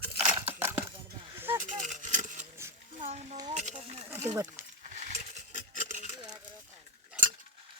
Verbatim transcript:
పట్టుకో